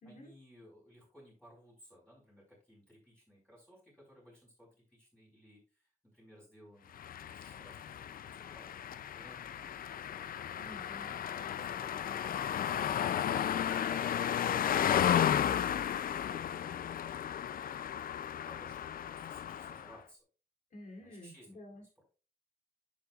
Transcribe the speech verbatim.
Мгм. Они легко не порвутся, да, например, как какие-нибудь тряпичные кроссовки, которые большинство тряпичные или, например, сделаны из разных таких материалов. Вот. Мгм. Хорошие, просто сидеть, собраться. Значит, М, исчезнет да. полный спор.